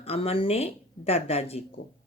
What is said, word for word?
अमन ने दादाजी को।